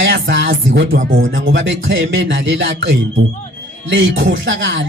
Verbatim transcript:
ayazazi kodwa bona ngoba becheme nalela qembu leyikhohlakala